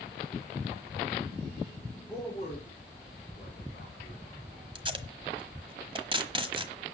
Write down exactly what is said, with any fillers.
Forward.